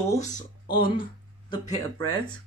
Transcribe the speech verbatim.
sauce on the pita bread.